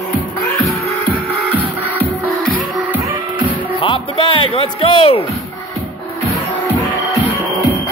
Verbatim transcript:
Pop the bag, let's go!